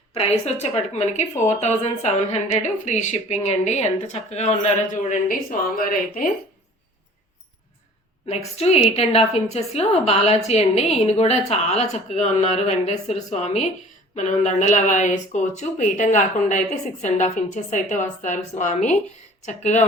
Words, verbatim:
Price వచ్చేప్పటికి మనకి four thousand seven hundred free shipping అండి. ఎంత చక్కగా ఉన్నారో చూడండి స్వామివారు అయితే. Next eight and half ఇంచెస్లో Balaji అండి. ఈయన కూడా చాలా చక్కగా ఉన్నారు వెంకటేశ్వర స్వామి. మనం దండలు అలా వేసుకోవచ్చు. పీఠం కాకుండా అయితే సిక్స్ అండ్ హాఫ్ ఇంచెస్ అయితే వస్తారు స్వామి. చక్కగా